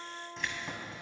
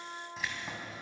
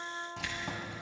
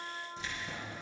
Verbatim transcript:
(no speech)